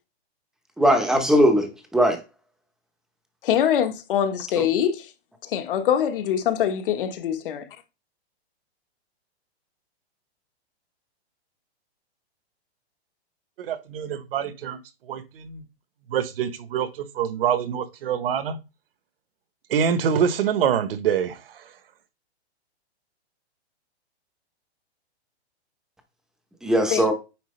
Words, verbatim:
Right, absolutely. Right. Terrence on the stage. Ter- oh, go ahead, Idris. I'm sorry, you can introduce Terrence. Good afternoon, everybody. Terrence Boykin, residential realtor from Raleigh, North Carolina. And to listen and learn today. Yes, sir.